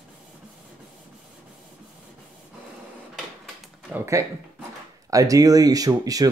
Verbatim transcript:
Okay. Ideally, you should you should